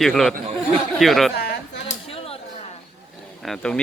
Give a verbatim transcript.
คิวรถคิวรถคิวรถค่ะตรงนี้